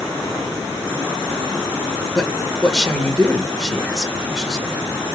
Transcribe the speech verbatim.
"But what shall you do?" she asked anxiously.